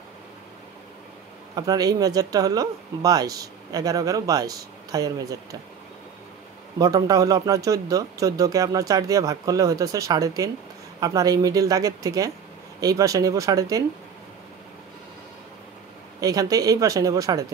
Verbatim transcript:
আপনার এই মেজারটা হলো বাইশ, এগারো এগারো বাইশ থাইয়ের মেজারটা। বটমটা হলো আপনার চোদ্দো, চোদ্দোকে আপনার চার দিয়ে ভাগ করলে হইতেছে সাড়ে তিন। আপনার এই মিডিল দাগের থেকে এই পাশে নেব সাড়ে তিন, এইখান থেকে এই পাশে নেব সাড়ে তিন।